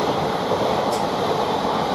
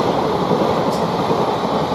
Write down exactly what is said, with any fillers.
(no speech)